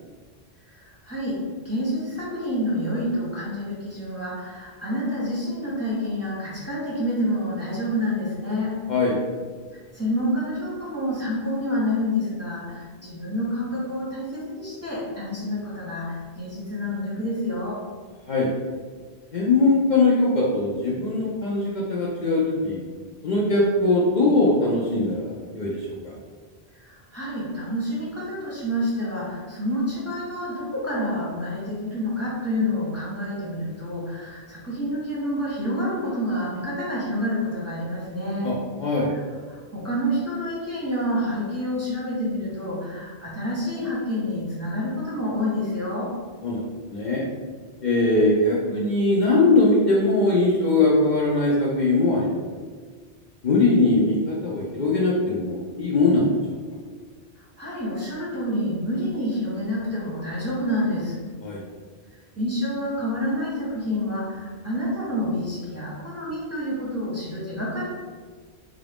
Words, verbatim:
はい、芸術作品の良いと感じる基準は、あなた自身の体験や価値観で決めても大丈夫なんですね。はい。専門家の評価も参考にはなるんですが、自分の感覚を大切にして楽しむことが芸術の魅力ですよ。はい。専門家の評価と自分の感じ方が違うとき、そのギャップをどう楽しんだら良いでしょうか？はい、楽しみ方としましては、その違いはどこから生まれているのかというのを考えてみると、作品の見聞が広がることが、見方が広がることがありますね。あ、はい。他の人の意見や背景を調べてみると、新しい発見につながることも多いですよ。そうなんですね。えー逆に何度見ても印象が変わらない作品もあります。無理に見方を広げなくてもいいもんなんでしょうはい、おっしゃる通り、無理に広げなくても大丈夫なんです。か？はい。印象が変わらない作品は、あなたの美意識や好みということを知る手がかり